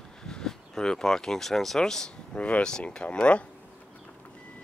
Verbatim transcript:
rear parking sensors, reversing camera,